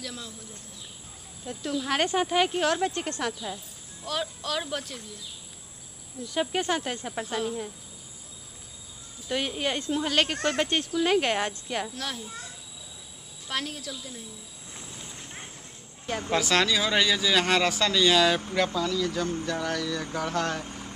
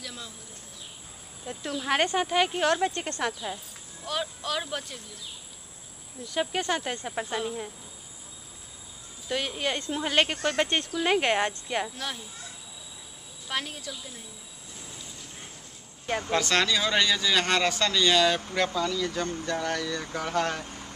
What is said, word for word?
जमा हो जाता है। तो तुम्हारे साथ है कि और बच्चे के साथ है? और और बच्चे भी हैं। सबके साथ ऐसा परेशानी है? तो ये इस मोहल्ले के कोई बच्चे स्कूल नहीं गए आज क्या? नहीं, पानी के चलते नहीं है। क्या परेशानी हो रही है जो यहाँ रास्ता नहीं है, पूरा पानी जम जा रहा है, गड्ढा है।